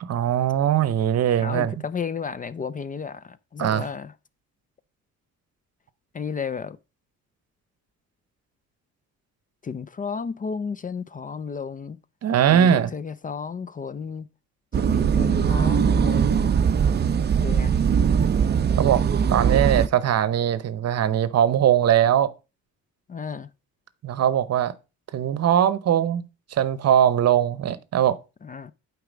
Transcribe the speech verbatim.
อ๋ออย่างนี้นี่เองเอาเพื่อนสักเพลงดีกว่าเนี่ยกลัวเพลงนี้ดีกว่าแบบว่าอ่ะอันนี้เลยแบบถึงพร้อมพุ่งฉันพร้อมลงอ่ขออยู่กับเธอาแค่สองคนฉันพร้อมลงเป็นไงเขาบอกตอนนี้เนี่ยสถานีถึงสถานีพร้อมพงษ์แล้วอ่าแล้วเขาบอกว่าถึงพร้อมพงษ์ฉันพร้อมลงเนี่ยแล้วบอกอ่า